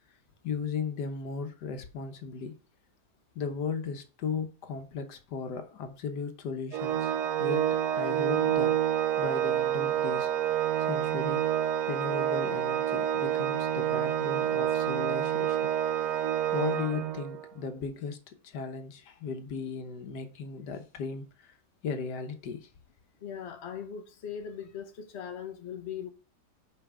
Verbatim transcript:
using them more responsibly. The world is too complex for absolute solutions, yet I hope that by the end of this century, renewable energy becomes the backbone of civilization. What do you think the biggest challenge will be in making that dream a reality? Yeah, I would say the biggest challenge will be